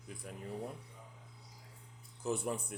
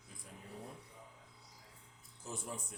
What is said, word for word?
with a new one, because once the